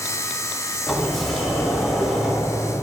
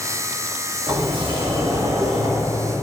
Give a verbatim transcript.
(no speech)